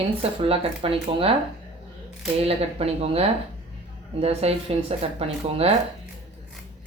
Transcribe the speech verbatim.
ஃபின்ஸை ஃபுல்லாக கட் பண்ணிக்கோங்க. டெயிலை கட் பண்ணிக்கோங்க. இந்த சைட் ஃபின்ஸை கட் பண்ணிக்கோங்க.